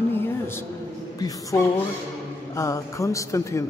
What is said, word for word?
years before uh, Constantine